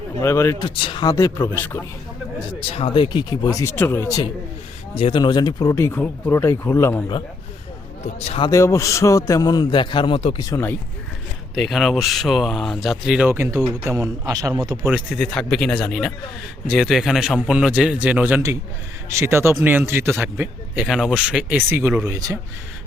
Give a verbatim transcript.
আমরা এবার একটু ছাদে প্রবেশ করি, যে ছাদে কি কি বৈশিষ্ট্য রয়েছে। যেহেতু নৌযানটি পুরোটাই পুরোটাই ঘুরলাম আমরা, তো ছাদে অবশ্য তেমন দেখার মতো কিছু নাই। তো এখানে অবশ্য যাত্রীরাও কিন্তু তেমন আসার মতো পরিস্থিতি থাকবে কিনা জানি না, যেহেতু এখানে সম্পূর্ণ যে যে নৌযানটি শীতাতপ নিয়ন্ত্রিত থাকবে। এখানে অবশ্যই এসিগুলো রয়েছে,